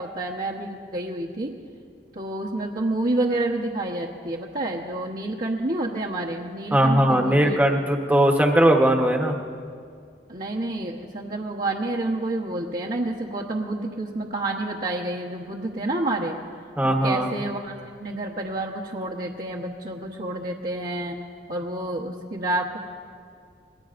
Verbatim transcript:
होता है। मैं अभी गई हुई थी तो उसमें तो मूवी वगैरह भी दिखाई जाती है, पता है, जो नीलकंठ नहीं होते हमारे, हाँ नीलकंठ हाँ, दिखते हैं। नीलकंठ तो शंकर भगवान हुए ना। नहीं नहीं, शंकर भगवान नहीं, अरे उनको भी बोलते हैं ना, जैसे गौतम बुद्ध की उसमें कहानी बताई गई है, जो बुद्ध थे ना हमारे, हाँ कि हाँ कैसे वहां से अपने घर परिवार को छोड़ देते हैं, बच्चों को छोड़ देते हैं, और वो उसकी राख